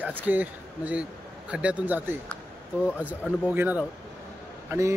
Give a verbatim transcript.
आज के म्हणजे खड्ड्यातून जाते तो आज अनुभव घेणार आहोत आणि